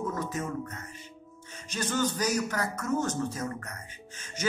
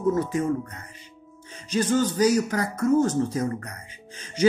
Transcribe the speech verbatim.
no teu lugar. Jesus veio para a cruz no teu lugar.